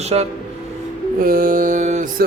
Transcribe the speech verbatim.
Arkadaşlar